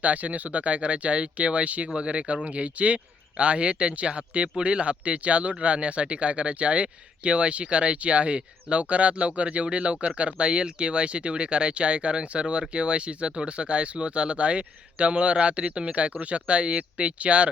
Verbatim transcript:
तर अशाने सुद्धा काय करायचे आहे, के वाय सी वगैरे करून घ्यायची आहे. त्यांचे हप्ते पुढील हप्ते चालू राहण्यासाठी काय करायचे आहे, के वाय सी करायची आहे. लवकरात लवकर जेवढे लवकर करता येईल के वाय सी तेवढी करायची आहे, कारण सर्व्हर के वाय सीचं थोडंसं काय स्लो चालत आहे. त्यामुळं रात्री तुम्ही काय करू शकता, एक ते चार